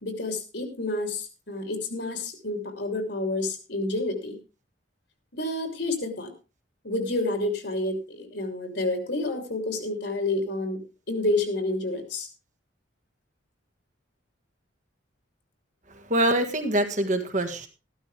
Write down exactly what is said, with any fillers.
because it mass, uh, its mass impa- overpowers ingenuity. But here's the thought: would you rather try it uh, directly or focus entirely on invasion and endurance? Well, I think that's a good question.